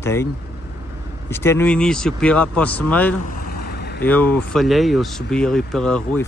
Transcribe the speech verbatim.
tenho. Isto é no início para ir lá para o Semeiro. Eu falhei, eu subi ali pela rua e